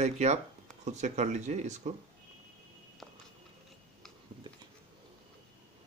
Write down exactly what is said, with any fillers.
है कि आप खुद से कर लीजिए इसको।